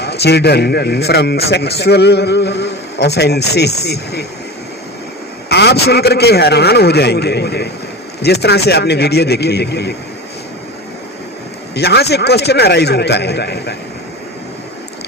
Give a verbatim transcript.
children from sexual offenses। आप सुनकर के हैरान हो जाएंगे जिस तरह से आपने वीडियो देखी। यहां से क्वेश्चन अराइज होता है,